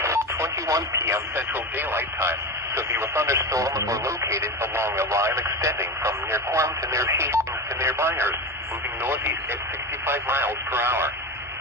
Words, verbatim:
twenty-one p m Central Daylight Time. Severe thunderstorms were located along a line extending from near Guam to near Hastings to near Miners, moving northeast at sixty-five miles per hour.